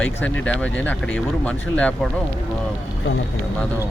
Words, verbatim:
bikes అన్ని damage అయినా అక్కడ ఎవరు మనుషులు లేకపోవడం మనం